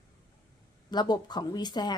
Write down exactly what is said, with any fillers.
ระบบของ วี แซด